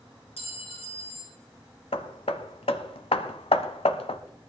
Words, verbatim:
(no speech)